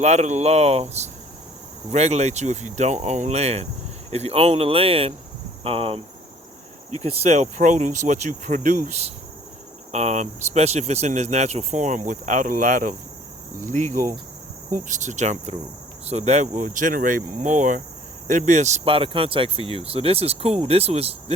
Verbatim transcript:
A lot of the laws regulate you if you don't own land. If you own the land, um, you can sell produce, what you produce, um, especially if it's in this natural form, without a lot of legal hoops to jump through. So that will generate more. It'll be a spot of contact for you. So this is cool. This was. This